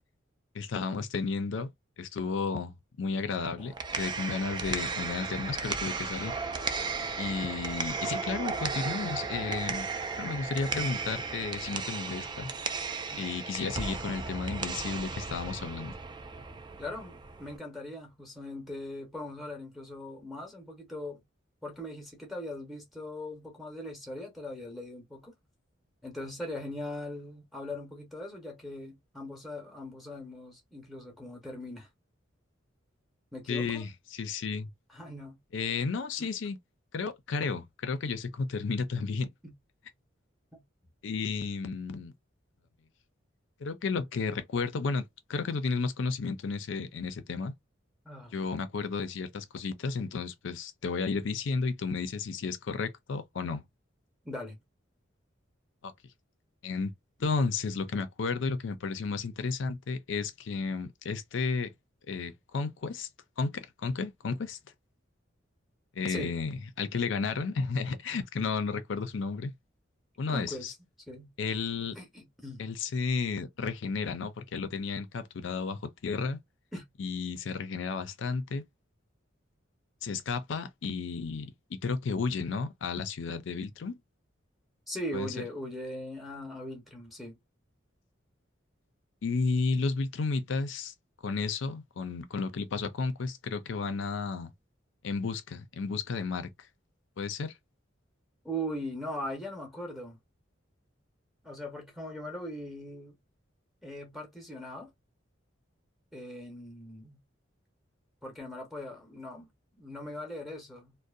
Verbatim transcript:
estábamos teniendo. Estuvo muy agradable. Quedé con ganas de, con ganas de más, pero tuve que salir. Y, y sí, claro, continuamos. Eh, pero me gustaría preguntarte, si no te molesta, y quisiera seguir con el tema de Invencible que estábamos hablando. Claro, me encantaría. Justamente podemos hablar incluso más, un poquito, porque me dijiste que te habías visto un poco más de la historia, te la habías leído un poco. Entonces estaría genial hablar un poquito de eso, ya que ambos, sa- ambos sabemos incluso cómo termina. ¿Me equivoco? Sí, sí, sí. Ah, no. Eh, no, sí, sí. Creo, creo, creo que yo sé cómo termina también. Y mm, creo que lo que recuerdo, bueno, creo que tú tienes más conocimiento en ese, en ese tema. Ah, Yo me acuerdo de ciertas cositas, entonces pues te voy a ir diciendo y tú me dices si sí es correcto o no. dale. Ok. Entonces, lo que me acuerdo y lo que me pareció más interesante es que este eh, Conquest, Conquer, Conquer, Conquest, Sí, eh, al que le ganaron, es que no, no recuerdo su nombre, uno de esos, Conquest, sí. él, él se regenera, ¿no? Porque lo tenían capturado bajo tierra y se regenera bastante, se escapa y, y creo que huye, ¿no? A la ciudad de Viltrum, Sí, puede huye, ser. huye a, a Viltrum, sí. Y los Viltrumitas, con eso, con, con lo que le pasó a Conquest, creo que van a en busca, en busca de Mark. ¿Puede ser? Uy, no, ahí ya no me acuerdo. O sea, porque como yo me lo vi eh, particionado, en... porque no me la podía, no, no me iba a leer eso.